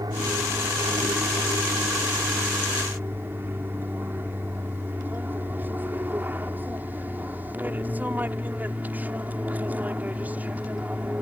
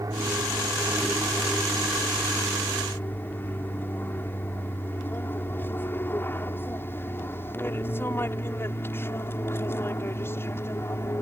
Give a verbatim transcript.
But it's so might be that just like I just checked in the